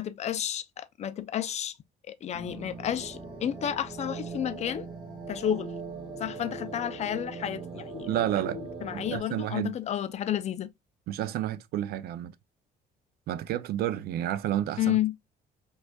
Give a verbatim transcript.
ما تبقاش ما تبقاش يعني ما يبقاش أنت أحسن واحد في المكان كشغل، صح؟ فأنت خدتها على الحياة الحياة يعني لا لا لا، الاجتماعية احسن برضو واحد أعتقد اه دي حاجة لذيذة. مش احسن واحد في كل حاجه عامه. ما انت كده بتضر، يعني عارفه لو انت احسن امم